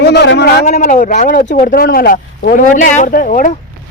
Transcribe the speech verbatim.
రాగానే మళ్ళీ రాగానే వచ్చి కొడుతున్నాడు మళ్ళీ ఓడు ఓడలే ఓడు